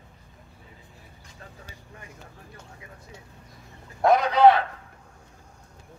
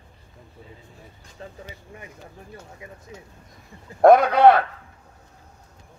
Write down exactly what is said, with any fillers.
Stand to recognize. All gone.